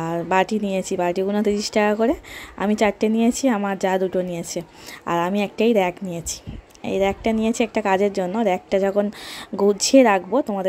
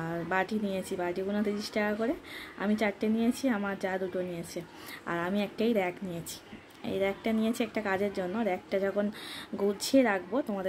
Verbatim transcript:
আর বাটি নিয়েছি, বাটিগুলো তিরিশ টাকা করে। আমি চারটে নিয়েছি, আমার যা দুটো নিয়েছে, আর আমি একটাই র্যাক নিয়েছি। এই র্যাকটা নিয়েছি একটা কাজের জন্য। র্যাকটা যখন গুছিয়ে রাখবো তোমাদের